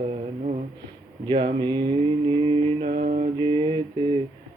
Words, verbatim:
জামিনী না যেতে